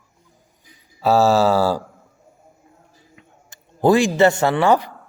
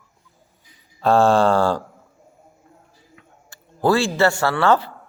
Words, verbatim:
Uh, who is the son of